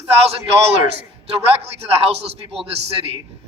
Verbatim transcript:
thousand dollars directly to the houseless people in this city,